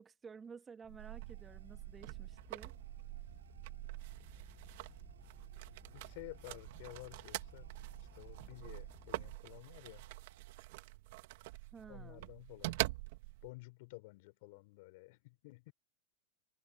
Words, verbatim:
Çok istiyorum mesela, merak ediyorum nasıl değişmiş diye. Bir şey yapardık ya, var işte, işte o bilye falan var ya. Ha. Onlardan falan. Boncuklu tabanca falan böyle.